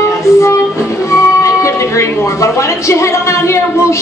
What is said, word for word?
Yes. I couldn't agree more. But why don't you head on out here? We'll